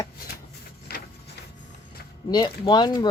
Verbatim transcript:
Knit one row.